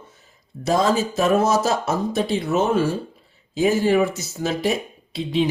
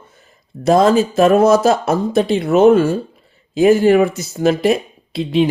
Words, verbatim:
దాని తర్వాత అంతటి రోల్ ఏది నిర్వర్తిస్తుందంటే కిడ్నీనే.